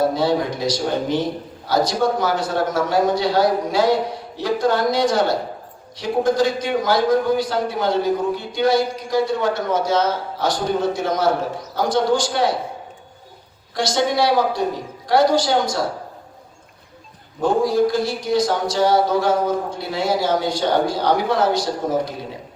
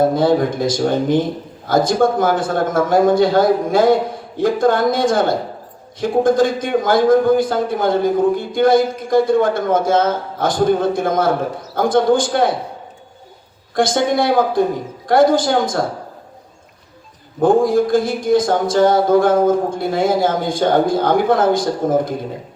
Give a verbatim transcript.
न्याय भेटल्याशिवाय मी अजिबात मागे सरकणार नाही. म्हणजे हा न्याय एकतर अन्याय झालाय हे कुठंतरी ती माझी वैभवी सांगते माझं लेकरू की तिला इतकी काहीतरी वाटण वा त्या आसुरी वृत्तीला मारलं. आमचा दोष काय? कशासाठी न्याय मागतोय मी? काय दोष आहे आमचा? भाऊ एकही केस आमच्या दोघांवर कुठली नाही आणि आम्ही आम्ही पण आयुष्यात कोणावर केली नाही.